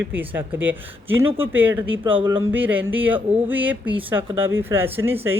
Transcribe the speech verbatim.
ਪੀ ਸਕਦੇ ਆ। ਜਿਹਨੂੰ ਕੋਈ ਪੇਟ ਦੀ ਪ੍ਰੋਬਲਮ ਵੀ ਰਹਿੰਦੀ ਆ ਉਹ ਵੀ ਇਹ ਪੀ ਸਕਦਾ ਵੀ ਫਰੈਸ਼ ਨਹੀਂ ਸਹੀ